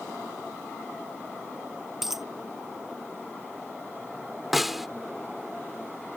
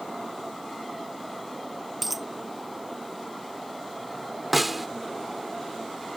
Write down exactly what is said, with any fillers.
(no speech)